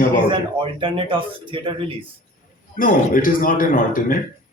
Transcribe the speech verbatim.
Is an alternate of theatre release? No, it is not an alternate.